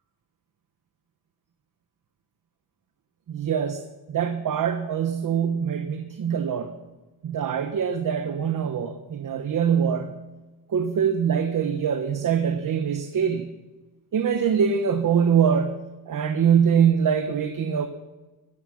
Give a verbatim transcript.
Yes, that part also made me think a lot. The idea is that one hour in a real world could feel like a year inside the dream is scary. Imagine living a whole world and you think like waking up